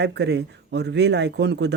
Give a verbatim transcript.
subscribe करें और bell icon को